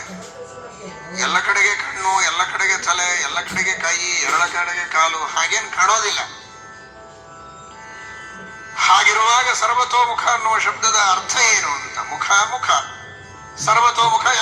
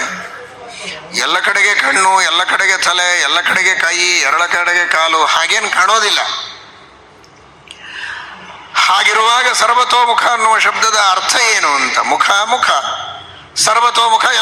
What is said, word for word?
ಎಲ್ಲ ಕಡೆಗೆ ಕಣ್ಣು, ಎಲ್ಲ ಕಡೆಗೆ ತಲೆ, ಎಲ್ಲ ಕಡೆಗೆ ಕೈ, ಎರಳ ಕಡೆಗೆ ಕಾಲು, ಹಾಗೇನು ಕಾಣೋದಿಲ್ಲ. ಹಾಗಿರುವಾಗ ಸರ್ವತೋಮುಖ ಅನ್ನುವ ಶಬ್ದದ ಅರ್ಥ ಏನು ಅಂತ, ಮುಖ ಮುಖ ಸರ್ವತೋಮುಖ